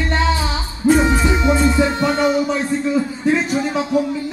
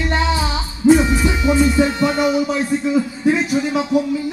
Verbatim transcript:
We have to take one myself and all bicycle. The electronic come in.